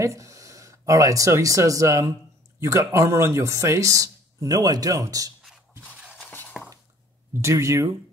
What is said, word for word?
Right? All right, so he says, um, you got armor on your face? No, I don't. Do you?